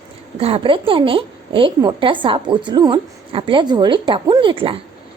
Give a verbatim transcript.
घाबरत त्याने एक मोठा साप उचलून आपल्या झोळीत टाकून घेतला.